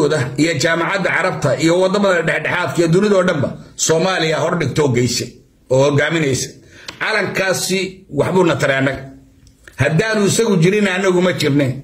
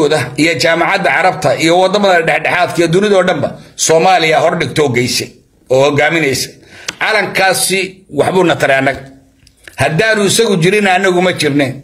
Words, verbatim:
iyo jaamacadda carabta iyo wadamada dhexdhexaadka iyo dunida oo dhanba Soomaaliya hor dhigto geysay oo hogaaminaysa calankaasi waxbuu na taraanag haddaanu isagu jirin anagu ma jirneen